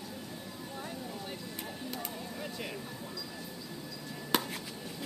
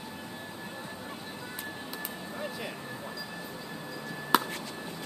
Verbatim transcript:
그렇지.